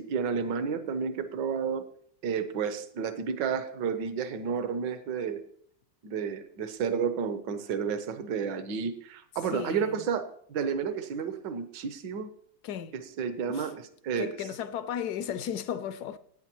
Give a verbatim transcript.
Y en Alemania también que he probado, eh, pues las típicas rodillas enormes de, de, de cerdo con, con cervezas de allí. Ah, bueno, hay una Sí. cosa de Alemania que sí me gusta muchísimo, que ¿Qué? se llama, Que, eh, que no sean papas y salchicha, por favor.